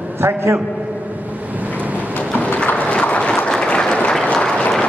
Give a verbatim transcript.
Thank you.